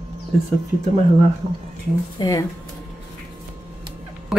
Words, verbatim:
Essa fita é mais larga um pouquinho. É.